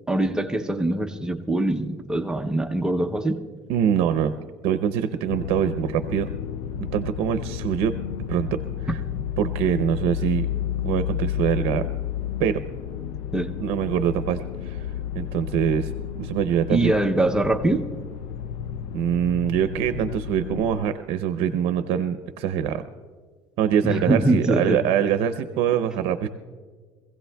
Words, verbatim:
Ahorita que está haciendo ejercicio full y toda esa vaina, ¿engorda fácil? No, no, yo considero que tengo el metabolismo rápido, no tanto como el suyo, de pronto, porque no soy así como de contextura delgada, pero Sí. no me engordo tan fácil. Entonces, eso me ayuda ¿Y también. adelgaza rápido? Mm, yo creo que tanto subir como bajar es un ritmo no tan exagerado. No, ya es adelgazar, sí, adelga- ¿Será? adelgazar sí puedo bajar rápido.